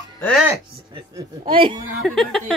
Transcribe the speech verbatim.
Eh. Ay.